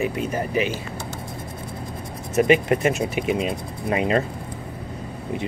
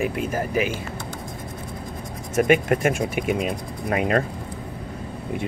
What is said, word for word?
They be that day. It's a big potential ticket, man. Niner. We do